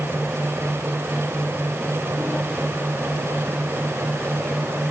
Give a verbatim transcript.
(no speech)